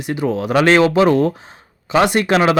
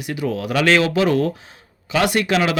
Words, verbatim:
ಅದರಲ್ಲಿ ಒಬ್ಬರು ಕಾಸಿ ಕನ್ನಡದ